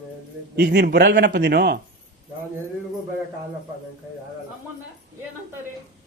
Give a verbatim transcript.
ಈಗ ನೀನ್ ಬರಲ್ವೇನಪ್ಪ ನೀನು?